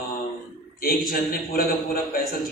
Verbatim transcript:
एक जन ने पूरा का पूरा पैसा